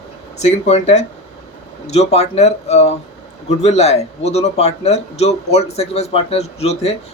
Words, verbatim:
second point है जो partner goodwill लाए वो दोनों पार्टनर जो ऑल सेक्रीफाइस पार्टनर जो थे